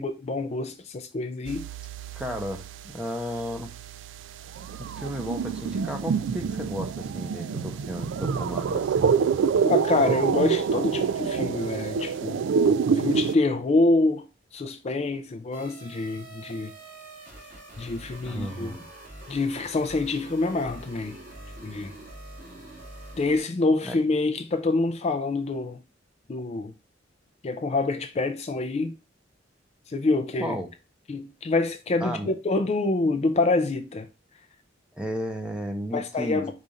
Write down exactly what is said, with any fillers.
bom gosto, essas coisas aí. Cara, uh, um filme bom pra te indicar, qual que você gosta, assim, dentro do filme, toda semana? Ah, cara, eu gosto de todo tipo de filme, né? Tipo, filme de terror, suspense, eu gosto de, de, de filme uhum. de, de ficção científica, eu me amarro também. De, tem esse novo é. filme aí que tá todo mundo falando do, do que é com Robert Pattinson aí. Você viu? Que, é, que, que, vai, que é do ah, diretor do, do Parasita. É... Mas tá aí,